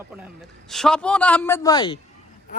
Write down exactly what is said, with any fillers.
স্বপন আহমেদ ভাই